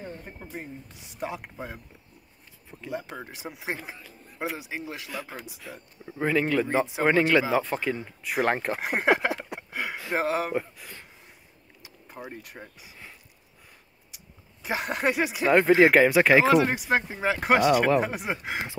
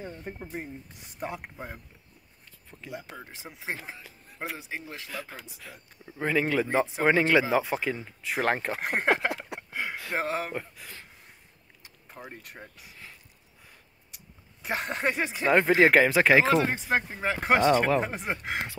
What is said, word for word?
I think we're being stalked by a fucking leopard or something. One of those English leopards that we're in England, not so we're in England, about. Not fucking Sri Lanka. No, um, party tricks. God, I just can't. No video games. Okay, I cool. I wasn't expecting that question. Oh well. That was a